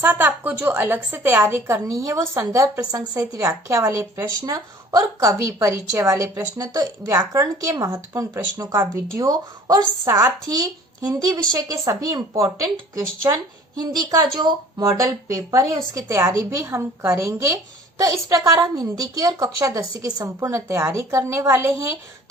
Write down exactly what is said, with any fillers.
साथ आपको जो अलग से तैयारी करनी है वो संदर्भ प्रसंग सहित व्याख्या वाले प्रश्न और कवि परिचय वाले प्रश्न। तो व्याकरण के महत्वपूर्ण प्रश्नों का वीडियो और साथ ही हिंदी विषय के सभी इम्पोर्टेंट क्वेश्चन, हिंदी का जो मॉडल पेपर है उसकी तैयारी भी हम करेंगे। तो इस प्रकार हम हिंदी की और कक्षा दसवीं की संपूर्ण तैयारी करने वाले हैं।